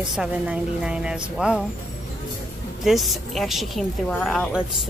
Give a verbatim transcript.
seven ninety-nine as well. This actually came through our outlets